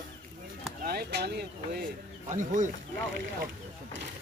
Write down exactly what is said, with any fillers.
पानी होए पानी होए